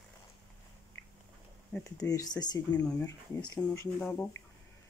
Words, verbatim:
Это дверь в соседний номер, если нужен дабл.